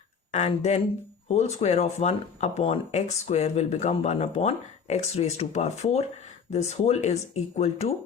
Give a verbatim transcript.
and then whole square of one upon x square will become one upon x raised to power four. This whole is equal to